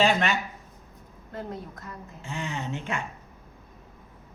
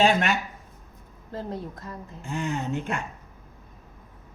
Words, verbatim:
ได้ไหมเลื่อนมาอยู่ข้างแทนอ่านี่ค่ะ